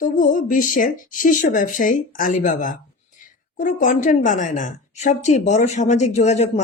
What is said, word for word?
তবুও বিশ্বের শীর্ষ ব্যবসায়ী আলিবাবা। কোনো কন্টেন্ট বানায় না, সবচেয়ে বড় সামাজিক যোগাযোগ